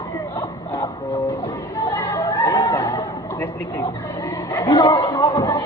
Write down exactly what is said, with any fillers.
Tapos, ayun lang. Nestle cake.